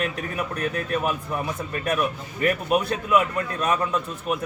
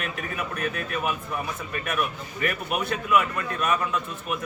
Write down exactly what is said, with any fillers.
నేను తిరిగినప్పుడు ఏదైతే వాళ్ళు సమస్యలు పెట్టారో రేపు భవిష్యత్తులో అటువంటి రాకుండా చూసుకోవాల్సిన